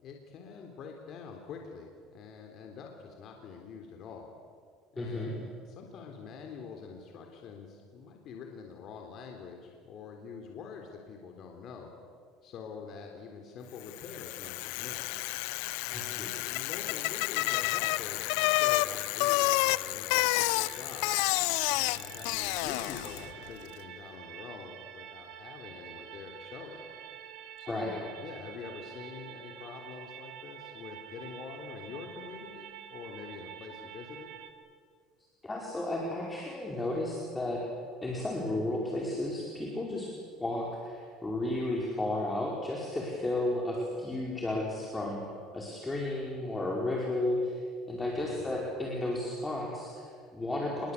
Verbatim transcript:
it can break down quickly and end up just not being used at all. Mm-hmm. Sometimes manuals and instructions might be written in the wrong language or use words that people don't know, so that even simple repairs might be missed. Local leaders are helpful so that we can figure things out on their own without having anyone there to show them. So, right. Yeah, have you ever seen any problems like this with getting water in your community or maybe in a place you visited? Yeah, so I've actually noticed that in some rural places, people just walk really far out just to fill a few jugs from a stream or a river. And I guess that in those spots, water pumps